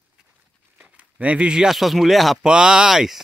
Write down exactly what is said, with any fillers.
Vem vigiar suas mulheres, rapaz!